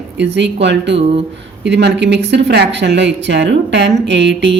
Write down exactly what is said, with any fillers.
is equal to, ఇది మనకి mixed ఫ్రాక్షన్లో ఇచ్చారు, టెన్ ఎయిటీ